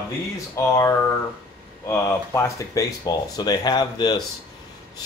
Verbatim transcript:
These are uh, plastic baseballs, so they have this